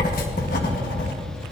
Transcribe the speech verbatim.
(no speech)